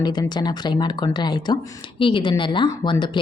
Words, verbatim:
ಇದನ್ನು ಚೆನ್ನಾಗಿ ಫ್ರೈ ಮಾಡಿಕೊಂಡ್ರೆ ಆಯಿತು. ಈಗ ಇದನ್ನೆಲ್ಲ ಒಂದು ಪ್ಲೇಟ್